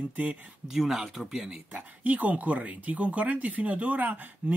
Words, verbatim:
di un altro pianeta. I concorrenti, i concorrenti fino ad ora ne